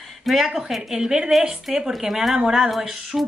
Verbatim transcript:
Me voy a coger el verde este porque me ha enamorado, es súper